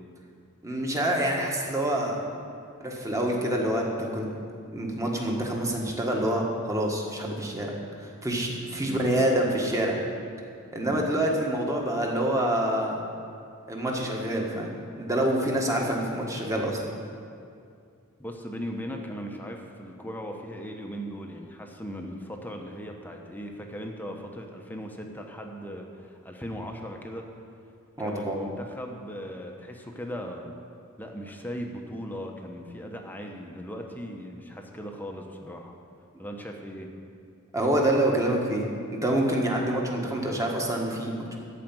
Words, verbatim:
مش عارف يعني، حاسس اللي هو عارف في الاول كده اللي هو انت كنت ماتش منتخب مثلا اشتغل اللي هو خلاص مفيش حد في الشارع، مفيش مفيش بني ادم في الشارع. انما دلوقتي الموضوع بقى اللي هو الماتش شغال، فاهم؟ ده لو في ناس عارفه ان في ماتش شغال اصلا. بص بيني وبينك انا مش عارف الكوره هو فيها ايه اليومين دول، يعني حاسس ان الفتره اللي هي بتاعت ايه، فاكر انت فتره ألفين وستة لحد ألفين وعشرة كده، اه كان طبعا. المنتخب آه، تحسه كده لا مش سايب بطوله، كان في اداء عالي. دلوقتي مش حاسس كده خالص بصراحه. ولا انت شايف ايه؟ هو ده اللي بكلمك فيه، انت ممكن يعدي ماتش منتخب انت مش عارف اصلا ان في ماتش.